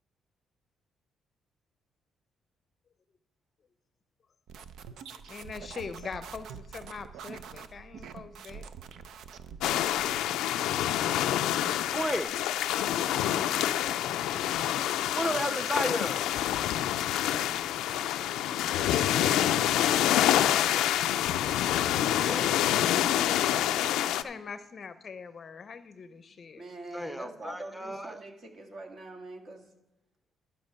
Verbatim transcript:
And that shit got posted to my foot. Like I ain't posted. Wait. What do I have to buy you? My snap password. How you do this shit? Man, let's go do these tickets right now, man, because